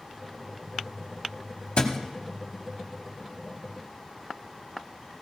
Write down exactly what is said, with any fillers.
(no speech)